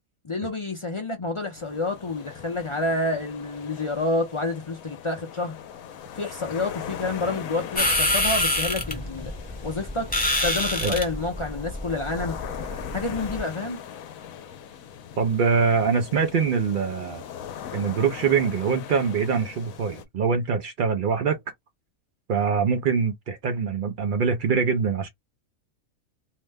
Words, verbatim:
لانه بيسهل لك موضوع الاحصائيات ويدخلك على الزيارات وعدد الفلوس اللي جبتها اخر شهر. في احصائيات وفي كمان برامج جوه كده بتستخدمها بتسهل لك وظيفتك، ترجمه تلقائيه للموقع من الناس كل العالم، حاجات من دي بقى، فاهم؟ طب آه، انا سمعت ان ال ان الدروب شيبنج لو انت بعيد عن الشوبيفاي، لو انت هتشتغل لوحدك فممكن تحتاج م- مبالغ كبيره جدا عشان